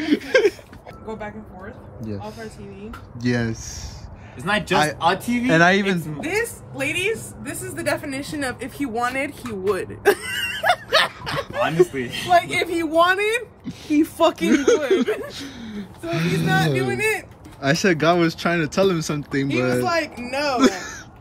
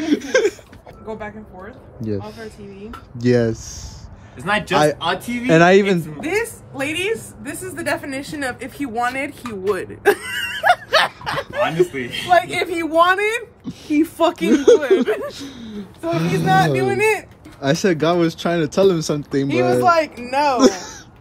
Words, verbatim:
Go back and forth. Yes. Off our T V. Yes. It's not just I, a T V. And I even this, ladies, this is the definition of if he wanted, he would. Honestly. Like if he wanted, he fucking would. So if he's not doing it. I said God was trying to tell him something, he but he was like, no.